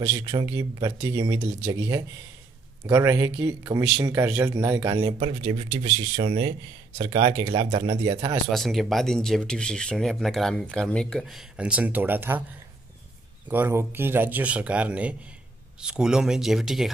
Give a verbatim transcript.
प्रशिक्षुओं की भर्ती की उम्मीद जगी है। गौर रहे कि कमीशन का रिजल्ट न निकालने पर जेबीटी प्रशिक्षुओं ने सरकार के खिलाफ धरना दिया था। आश्वासन के बाद इन जेबीटी प्रशिक्षुओं ने अपना कार्मिक अनशन तोड़ा था। गौर हो कि राज्य सरकार ने स्कूलों में जेबीटी के